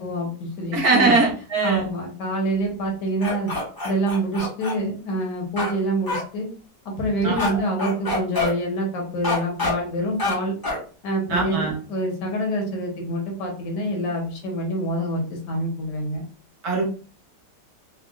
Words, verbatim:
ஓ! அப்படி சொல்லியிருக்கீங்க. அ. ஆமா. காலையிலே பார்த்தீங்கன்னா, இதெல்லாம் முடிச்சுட்டு, அ பூஜையெல்லாம் முடிச்சுட்டு, அப்புறம் வெளிய ஆமா. வந்து அவருக்கு கொஞ்சம் எண்ணெய் கப்பு இதெல்லாம் பால் வெறும் பால், அ ஆமா. ஒரு சகடகர சதுர்த்திக்கு மட்டும் பார்த்தீங்கன்னா, எல்லா அபிஷேகம் பண்ணி மோதகம் வச்சு சாமி கும்பிடுவேங்க. அருப்